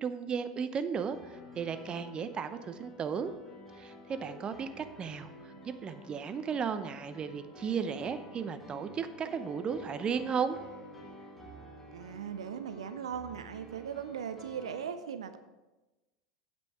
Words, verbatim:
trung gian uy tín nữa thì lại càng dễ tạo cái sự tin tưởng. Thế bạn có biết cách nào giúp làm giảm cái lo ngại về việc chia rẽ khi mà tổ chức các cái buổi đối thoại riêng không? À, để mà giảm lo ngại về cái vấn đề chia rẽ khi mà